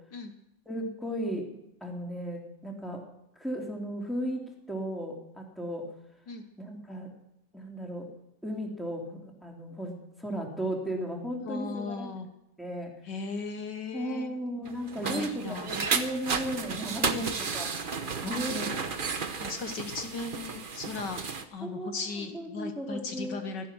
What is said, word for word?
うん。すっごい、あのね、なんか、く、その雰囲気と、あと、うん。なんか、なんだろう、海と、あの、ほ空とっていうのは本当に素晴らしくおー。て、へえ。もう、なんか夜とか星のような流れ星とか見える。もしかして一面空、あの、そうそう星がいっぱい散りばめられ